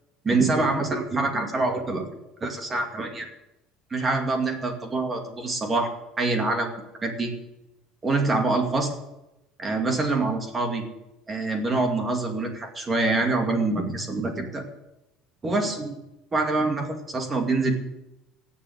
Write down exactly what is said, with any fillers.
من سبعة مثلا اتحرك على سبعة وربع بقى مدرسة الساعة تمانية. مش عارف بقى، بنحضر طابور طابور الصباح، حي العلم، الحاجات دي، ونطلع بقى الفصل. آه بسلم على أصحابي، آه بنقعد نهزر ونضحك شوية يعني عقبال ما الحصة الأولى تبدأ وبس. وبعد بقى بناخد حصصنا وبننزل.